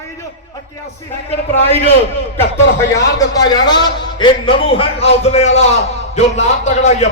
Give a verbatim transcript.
Second prize ਇਕਹੱਤਰ ਹਜ਼ਾਰ ਦਿੱਤਾ ਜਾਣਾ। ਇਹ ਨਮੂ ਹੈ ਹੌਸਲੇ ਵਾਲਾ ਜੋ ਨਾ ਤਗੜਾ